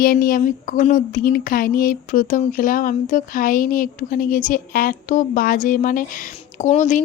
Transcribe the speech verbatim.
বিরিয়ানি আমি কোনো দিন খাইনি, এই প্রথম খেলাম। আমি তো খাইনি, একটুখানি গেছি, এত বাজে, মানে কোনো দিন